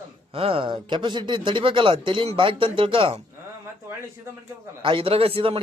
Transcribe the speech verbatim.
ಹಾ ಕೆಪಾಸಿಟಿ ತಡಿಬೇಕಲ್ಲ ತಲಿ ಹಿಂಗ್ ಬಾಯ್ ತಂತ ತಿಳ್ಕ ಇದ್ರಾಗ ಸೀದಾ